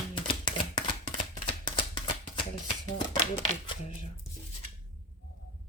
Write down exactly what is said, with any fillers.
Elles sont les plus fraîches.